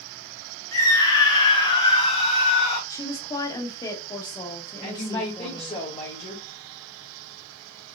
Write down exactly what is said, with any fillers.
She was quite unfit, poor soul, to And you may think so, Major.